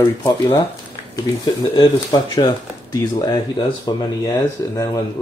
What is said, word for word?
Very popular. We've been fitting the Erbisbutcher diesel air heaters for many years, and then when